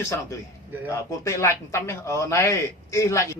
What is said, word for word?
sao tươi, cô tê lại tăm này, này, y lại